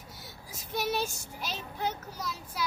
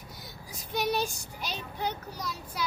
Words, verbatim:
Just finished a Pokemon